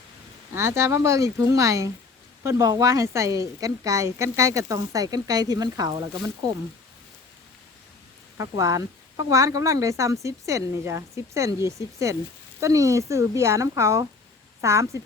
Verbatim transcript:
อาจารย์มาเบิ่งอีกถุงใหม่เพิ่นบอกว่าให้ใส่กันไก่กันไก่ก็ต้องใส่กันไก่ที่มันเข่าแล้วก็มันคมผักหวานผักหวานกำลังได้ซ้ำสิบเซนนี่จ้ะสิบเซนยี่สิบเซนตัวนี้ซื้อเบียร์น้ำเขาสามสิบ